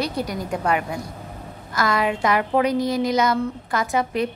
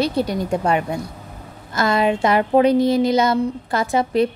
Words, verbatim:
কেটে নিতে পারবেন। আর তারপরে নিয়ে নিলাম কাঁচা পেঁপে।